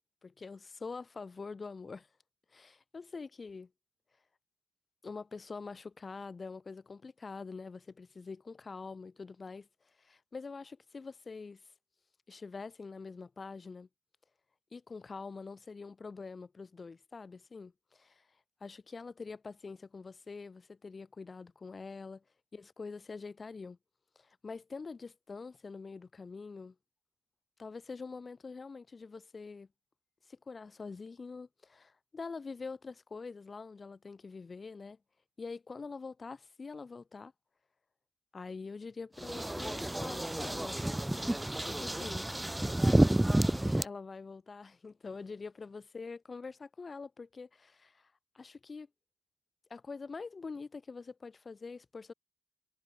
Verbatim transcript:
Porque eu sou a favor do amor. Eu sei que uma pessoa machucada é uma coisa complicada, né, você precisa ir com calma e tudo mais, mas eu acho que se vocês estivessem na mesma página, ir com calma não seria um problema para os dois, sabe, assim? Acho que ela teria paciência com você, você teria cuidado com ela e as coisas se ajeitariam. Mas tendo a distância no meio do caminho, talvez seja um momento realmente de você se curar sozinho, dela viver outras coisas lá onde ela tem que viver, né? E aí, quando ela voltar, se ela voltar, aí eu diria pra assim, ela vai voltar, então eu diria pra você conversar com ela, porque acho que a coisa mais bonita que você pode fazer é expor seu